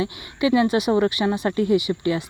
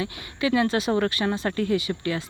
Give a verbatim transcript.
ते त्यांच्या संरक्षणासाठी हे शेपटी असते.